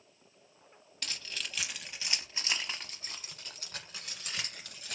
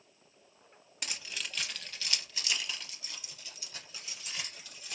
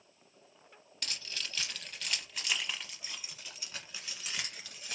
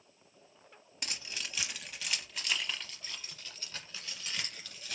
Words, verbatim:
(no speech)